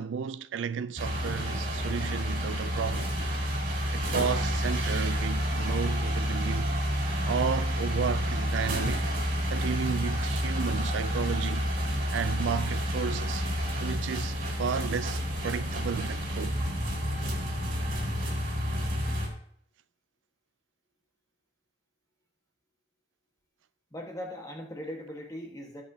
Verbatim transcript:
the most elegant software solution without a problem. A cost center with no overbilling or overworking dynamic, uh, dealing with human psychology and market forces, which is far less predictable than code. But that unpredictability is the